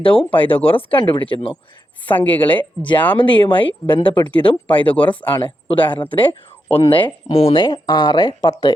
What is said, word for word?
വും Pythagoras കണ്ടുപിടിച്ചിരുന്നു. സംഖ്യകളെ ജ്യാമിതീയമായി ബന്ധപ്പെടുത്തിയതും Pythagoras ആണ്. ഉദാഹരണത്തിന് ഒന്ന്, മൂന്ന്, ആറ്, പത്ത്